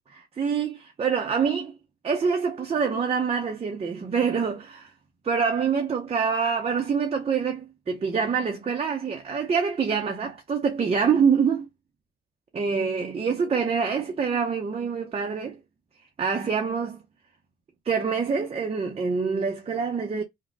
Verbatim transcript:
Sí, bueno, a mí eso ya se puso de moda más reciente, pero, pero a mí me tocaba, bueno, sí me tocó ir de, de pijama a la escuela, así, "Ay, día de pijamas, ¿ah? Pues todos de pijama, ¿no? Eh, y eso también era, eso también era muy, muy, muy padre. Hacíamos kermeses en, en la escuela donde yo iba.